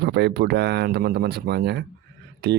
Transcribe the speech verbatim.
Bapak Ibu dan teman-teman semuanya. Di